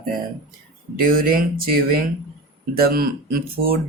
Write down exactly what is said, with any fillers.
during chewing the food